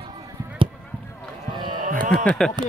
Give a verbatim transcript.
Okay.